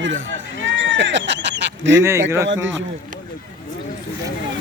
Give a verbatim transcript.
Nee, nee, ik